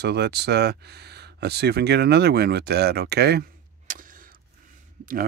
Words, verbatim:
So let's uh, let's see if we can get another win with that, okay?